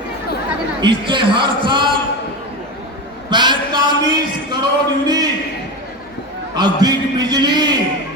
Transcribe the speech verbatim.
इससे हर साल पैंतालीस करोड़ यूनिट अधिक बिजली